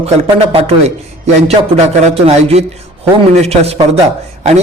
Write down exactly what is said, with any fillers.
कल्पना पाटोळे यांच्या पुढाकारातून आयोजित होम मिनिस्टर स्पर्धा आणि